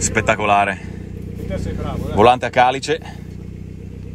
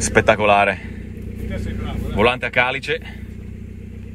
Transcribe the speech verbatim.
Spettacolare. Volante a calice.